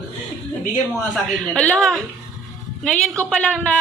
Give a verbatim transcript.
Ibigay mo nga sa akin yan. Ala, ngayon ko pa lang na